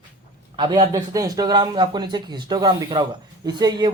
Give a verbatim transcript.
अभी आप देख सकते हैं इंस्टाग्राम, आपको नीचे हिस्टोग्राम दिख रहा होगा, इसे ये